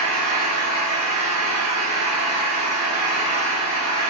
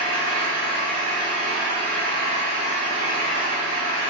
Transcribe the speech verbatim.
(no speech)